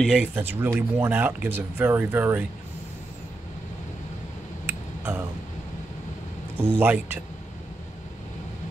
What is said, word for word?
eighth that's really worn out. It gives a very, very um, light